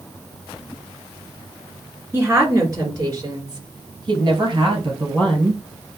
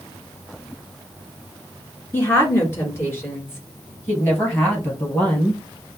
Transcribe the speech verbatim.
He had no temptations. He'd never had but the one.